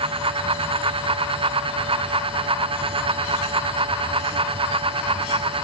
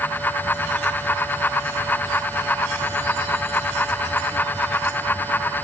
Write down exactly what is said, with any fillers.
(no speech)